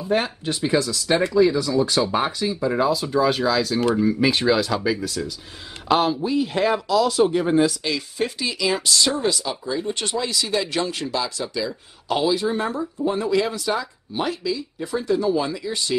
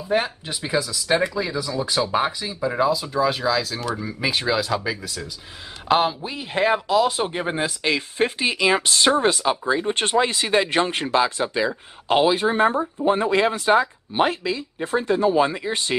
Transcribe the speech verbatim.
that just because aesthetically it doesn't look so boxy, but it also draws your eyes inward and makes you realize how big this is. Um, we have also given this a fifty amp service upgrade, which is why you see that junction box up there. Always remember, the one that we have in stock might be different than the one that you're seeing.